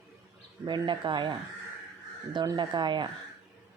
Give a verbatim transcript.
బెండకాయ దొండకాయ